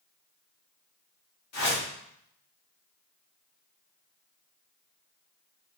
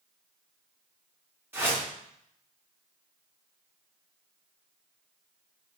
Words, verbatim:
(no speech)